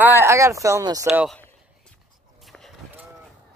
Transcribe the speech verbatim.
Alright, I gotta film this though.